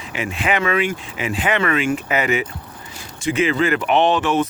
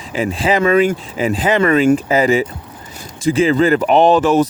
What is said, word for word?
and hammering and hammering at it to get rid of all those